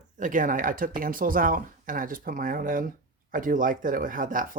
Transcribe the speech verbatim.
again, I, I took the insoles out and I just put my own in. I do like that it would have that